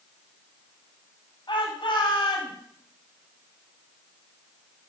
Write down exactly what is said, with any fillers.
Advan!